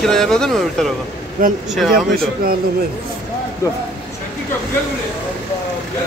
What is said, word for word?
Ayarladın mı öbür tarafa? Ben şey, yaklaşık ağırlamayı. Dur.